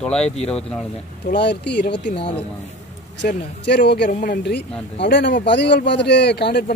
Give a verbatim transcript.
தொள்ளாயிரத்தி இருபத்தி நாலுங்க தொள்ளாயிரத்தி இருபத்தி நாலு சரிண்ணா சரி ஓகே ரொம்ப நன்றி அப்படியே நம்ம பதிவுகள் பார்த்துட்டு கான்டாக்ட்